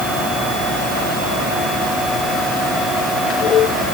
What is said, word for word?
(no speech)